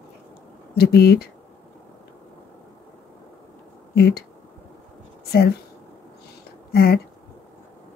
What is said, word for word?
repeat it self, add